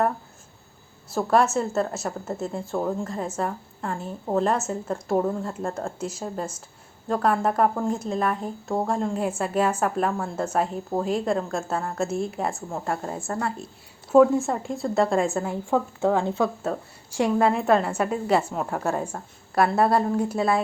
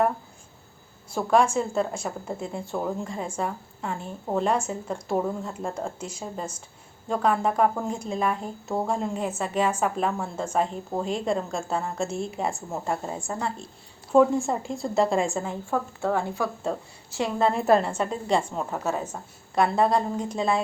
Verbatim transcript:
सुका असेल तर अशा पद्धतीने चोळून घालायचा आणि ओला असेल तर तोडून घातला तर अतिशय बेस्ट. जो कांदा कापून घेतलेला आहे तो घालून घ्यायचा. गॅस आपला मंदच आहे. पोहे गरम करताना कधीही गॅस मोठा करायचा नाही. फोडणीसाठी सुद्धा करायचं नाही. फक्त आणि फक्त शेंगदाणे तळण्यासाठीच गॅस मोठा करायचा. कांदा घालून घेतलेला आहे.